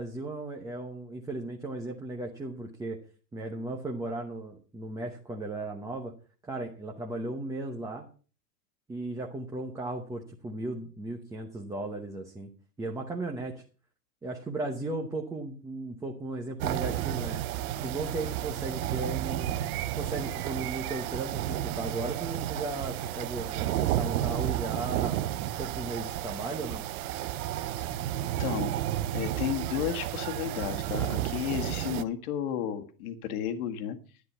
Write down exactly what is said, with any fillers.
O Brasil é um, infelizmente, é um exemplo negativo, porque minha irmã foi morar no, no México quando ela era nova. Cara, ela trabalhou um mês lá e já comprou um carro por tipo mil, mil e quinhentos dólares, assim. E era uma caminhonete. Eu acho que o Brasil é um pouco um, pouco um exemplo negativo, né? O bom que a gente consegue ter, consegue economia pelo trânsito que tá agora, que a gente já consegue passar um carro já poucos meses de trabalho, ou não? Então, é, tem duas possibilidades, tá? Aqui existe muito emprego, né?